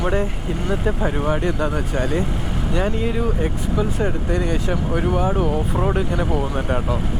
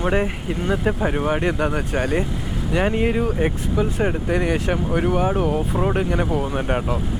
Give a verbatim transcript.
നമ്മുടെ ഇന്നത്തെ പരിപാടി എന്താണെന്ന് വെച്ചാൽ ഞാൻ ഈ ഒരു എക്സ്പൾസ് എടുത്തതിന് ശേഷം ഒരുപാട് ഓഫ് റോഡ് ഇങ്ങനെ പോകുന്നുണ്ട് കേട്ടോ.